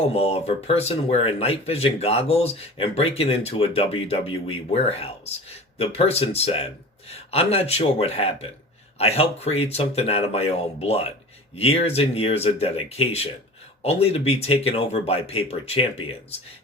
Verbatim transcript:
of a person wearing night vision goggles and breaking into a W W E warehouse. The person said, "I'm not sure what happened. I helped create something out of my own blood. Years and years of dedication, only to be taken over by paper champions.